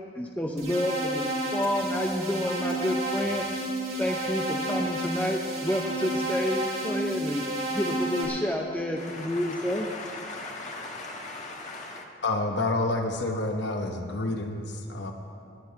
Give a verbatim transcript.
and show some love to Mister Swan. How you doing, my good friend? Thank you for coming tonight. Welcome to the stage. Go ahead and give us a little shout there if you would, sir. Uh, about all I can say right now is greetings. Uh,